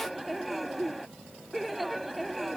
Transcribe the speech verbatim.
(no speech)